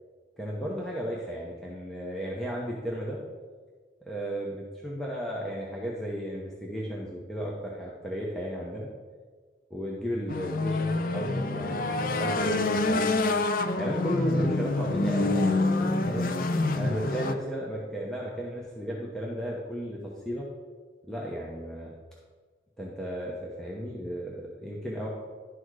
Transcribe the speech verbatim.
كانت برضو حاجة بايخة يعني. كان يعني هي عندي الترم ده آه، بتشوف بقى يعني حاجات زي investigations وكده، أكتر أكتريتها يعني عندنا، وتجيب البيشنت من الأول الكلام كله. بس مش كلام حقيقي يعني. أنا بتلاقي نفسي لا مكان لا مكان الناس اللي بياخدوا الكلام ده بكل تفصيلة. لا يعني ما انت انت فاهمني. آه، يمكن أو